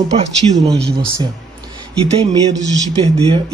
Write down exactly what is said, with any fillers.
partido longe de você e tem medo de te perder